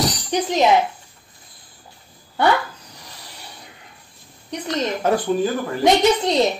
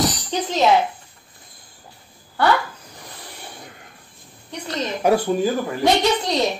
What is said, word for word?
किस लिए आए? हाँ किस लिए? अरे सुनिए तो पहले। नहीं किस लिए?